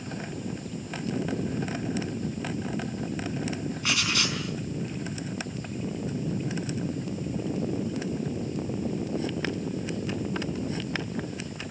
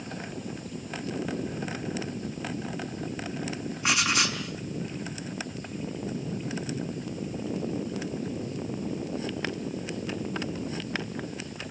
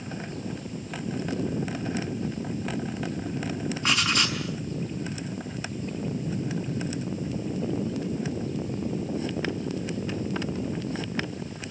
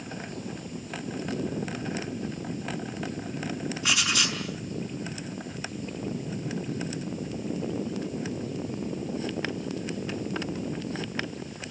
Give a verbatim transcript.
(no speech)